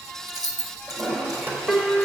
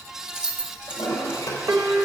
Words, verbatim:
(no speech)